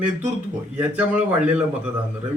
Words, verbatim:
नेतृत्व याच्यामुळे वाढलेलं मतदान.